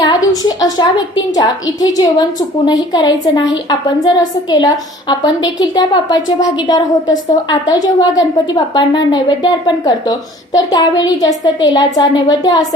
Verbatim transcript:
या दिवशी अशा व्यक्तींच्या इथे जेवण चुकूनही करायचं नाही. आपण जर असं केलं आपण देखील त्या पापाचे भागीदार होत असतो. आता जेव्हा गणपती बाप्पांना नैवेद्य अर्पण करतो तर त्यावेळी जास्त तेलाचा नैवेद्य